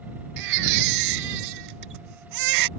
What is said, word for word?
(no speech)